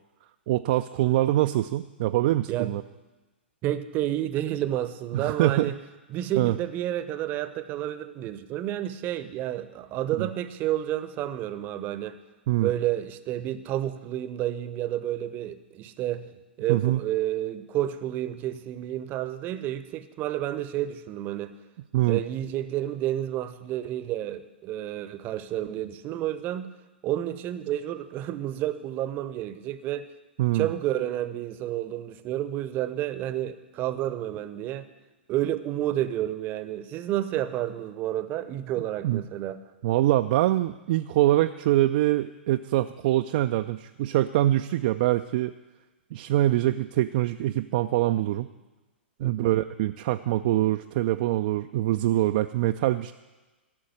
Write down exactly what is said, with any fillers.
O tarz konularda nasılsın? Yapabilir misin Ya bunları? pek de iyi değilim aslında ama hani bir He. şekilde bir yere kadar hayatta kalabilirim diye düşünüyorum. Yani şey ya adada Hı. pek şey olacağını sanmıyorum abi hani Hı. böyle işte bir tavuk bulayım da yiyeyim ya da böyle bir işte e, Hı hı. ko- e, koç bulayım keseyim yiyeyim tarzı değil de yüksek ihtimalle ben de şey düşündüm hani e, Hı. yiyeceklerimi deniz mahsulleriyle e, karşılarım diye düşündüm. O yüzden onun için mecbur mızrak kullanmam gerekecek ve Hı. çabuk öğrenen bir insan olduğumu düşünüyorum. Bu yüzden de hani kavrarım hemen diye. Öyle umut ediyorum yani. Siz nasıl yapardınız bu arada? İlk olarak Hı. mesela. Valla ben ilk olarak şöyle bir etraf kolaçan ederdim. Çünkü uçaktan düştük ya, belki işime yarayacak bir teknolojik ekipman falan bulurum. Hı E, hı. Böyle ne bileyim, çakmak olur, telefon olur, ıvır zıvır olur. Belki metal bir şey